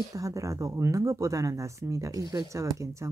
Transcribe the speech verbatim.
하더라도 없는 것보다는 낫습니다. 이 글자가 괜찮고